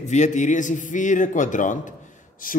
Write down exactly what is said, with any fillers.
weet hierdie is die vierde kwadrant, so